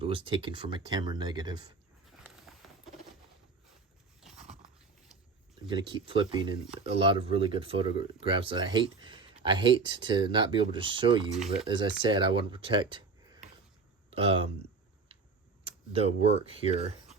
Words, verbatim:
It was taken from a camera negative. I'm gonna keep flipping, and a lot of really good photographs that I hate. I hate to not be able to show you, but as I said, I want to protect um, the work here.